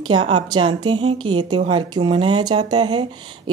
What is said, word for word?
क्या आप जानते हैं कि ये त्यौहार क्यों मनाया जाता है?